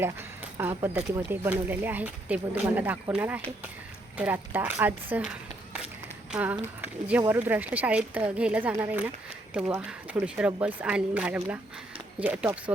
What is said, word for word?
पद्धतीमध्ये बनवलेले आहेत ते पण तुम्हाला दाखवणार आहे. तर आत्ता आज जेव्हा रुद्रांशला शाळेत घ्यायला जाणार आहे ना तेव्हा थोडेसे रब्बल्स आणि मॅडमला म्हणजे टॉप्स